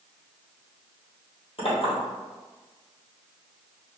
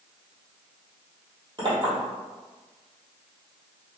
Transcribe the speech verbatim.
(no speech)